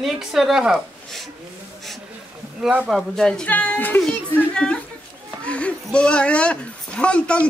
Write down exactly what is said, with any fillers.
नीक से रह ला बाबू जाई छी नीक से जा बौआ हम तम